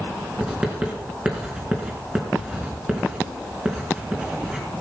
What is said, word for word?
(no speech)